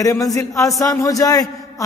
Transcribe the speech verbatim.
मेरे मंजिल आसान हो जाए।